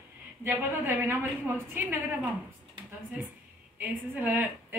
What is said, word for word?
Ya cuando terminamos dijimos, sí, no grabamos. Entonces, ese es el,